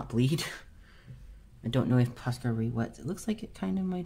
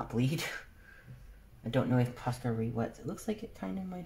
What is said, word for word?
bleed. I don't know if Posca re-wets. It looks like it kind of might